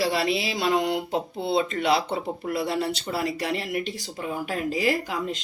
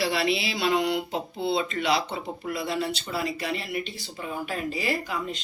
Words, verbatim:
కానీ మనం పప్పు వాటిల్లో ఆకుకూర పప్పుల్లో కానీ నంచుకోవడానికి కానీ అన్నిటికీ సూపర్గా ఉంటాయండి కాంబినేషన్.